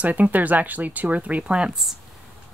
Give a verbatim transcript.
So I think there's actually two or three plants